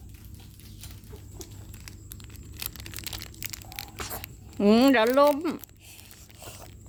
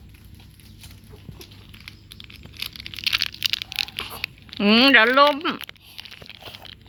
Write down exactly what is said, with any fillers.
อืมเดี๋ยวล้ม